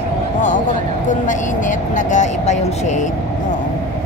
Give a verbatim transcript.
Oo, kung mainit, nag-iba yung shade. Oo.